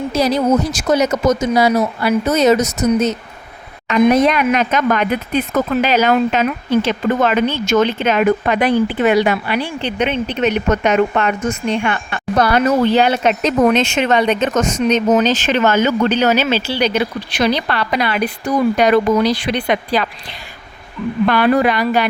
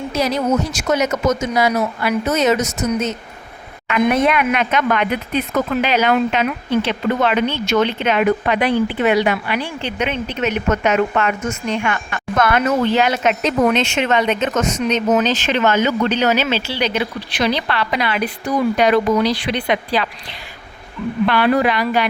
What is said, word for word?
ఏంటి అని ఊహించుకోలేకపోతున్నాను అంటూ ఏడుస్తుంది. అన్నయ్య అన్నాక బాధ్యత తీసుకోకుండా ఎలా ఉంటాను? ఇంకెప్పుడు వాడుని జోలికి రాడు, పద ఇంటికి వెళ్దాం అని ఇంకిద్దరు ఇంటికి వెళ్ళిపోతారు. పార్దు, స్నేహ. భాను ఉయ్యాల కట్టి భువనేశ్వరి వాళ్ళ దగ్గరకు వస్తుంది. భువనేశ్వరి వాళ్ళు గుడిలోనే మెట్ల దగ్గర కూర్చొని పాపను ఆడిస్తూ ఉంటారు. భువనేశ్వరి, సత్య. భాను రాగానే